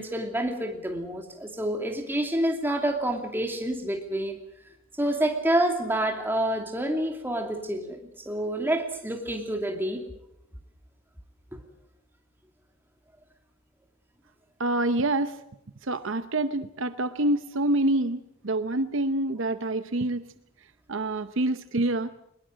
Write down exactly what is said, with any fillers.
will benefit the most. So education is not a competitions between so sectors but a journey for the children. So let's look into the deep. Uh, yes. So after the- uh, talking so many, the one thing that I feels uh, feels clear